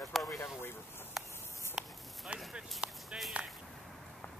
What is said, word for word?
That's why we have a waiver. Nice pitch, you can stay in.